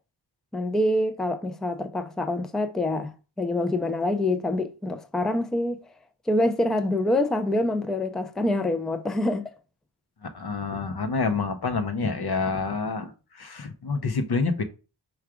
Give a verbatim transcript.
Nanti kalau misal terpaksa onsite ya, ya mau gimana lagi. Tapi untuk sekarang sih coba istirahat dulu sambil memprioritaskan yang remote. Heeh, karena emang apa namanya ya, ya emang disiplinnya bed